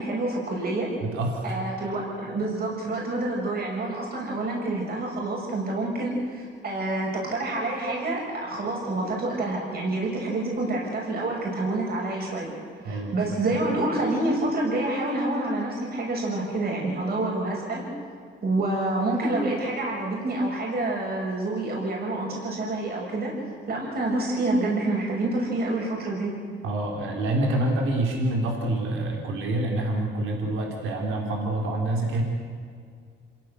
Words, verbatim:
حلو في الكلية. متأخر. آآ في الوق بالضبط، في الوقت بدل الضايع، اللي هو أنا أصلًا أولًا كرهتها خلاص، فأنت ممكن آآ تقترح عليَّ حاجة خلاص طب ما فات وقتها، يعني يا ريت الحاجات دي كنت عرفتها في الأول كانت هوّنت عليَّ شوية. إمم. بس زي ما بنقول خلّيني الفترة الجاية أحاول أهوّن على نفسي في حاجة شبه كده يعني، هادوّر وهاسأل، وممكن لو لقيت حاجة عجبتني أو حاجة ذوقي أو بيعملوا أنشطة شبهي أو كده، لأ ممكن أدوس فيها بجد، إحنا محتاجين ترفيه أوي الفترة دي. آه، لإن كمان ده بيشيل من ضغط ال الكلية، لإن إحنا بنروح الكلية طول الوقت، تلاقي عندنا محاضرات وعندنا سكاشن.